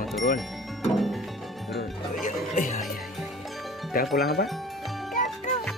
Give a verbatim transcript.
Turun. Turun. Iya, iya, iya. Udah pulang apa?